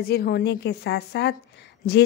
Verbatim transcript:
हाजिर होने के साथ साथ